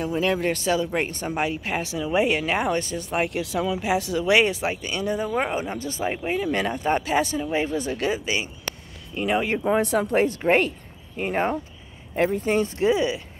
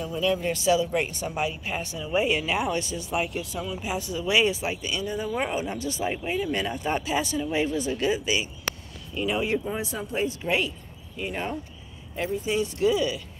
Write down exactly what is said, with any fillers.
whenever they're celebrating somebody passing away. And now it's just like if someone passes away, it's like the end of the world. And I'm just like, wait a minute, I thought passing away was a good thing. You know, you're going someplace great, you know, everything's good.